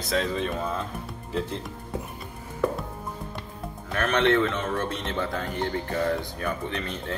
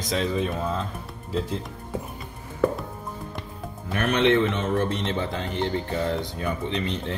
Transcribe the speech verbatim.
size where you want, get it. Normally we don't rub in the butter here because you want to put the meat there.